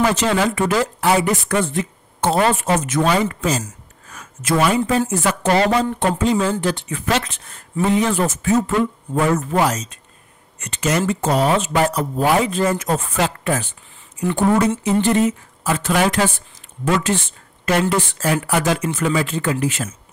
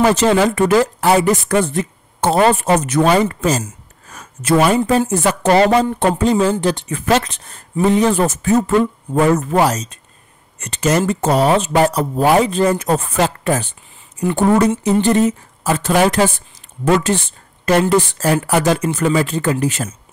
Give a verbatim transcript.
My channel. Today I discuss the cause of joint pain. Joint pain is a common complaint that affects millions of people worldwide. It can be caused by a wide range of factors, including injury, arthritis, bursitis, tendinitis, and other inflammatory conditions.